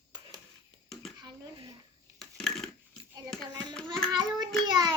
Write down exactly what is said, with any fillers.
হালুদিয়া এলাকা নাম হলো হালুদিয়া।